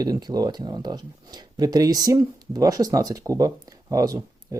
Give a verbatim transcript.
один кіловат навантаження. При три і сім – два цілих шістнадцять куба газу.